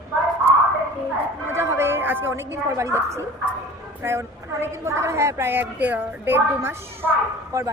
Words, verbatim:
মজা হবে। আজকে অনেকদিন পর বাড়ি যাচ্ছি, প্রায় অনেকদিন বলতে গেলে হ্যাঁ প্রায় এক দেড় দু মাস পর।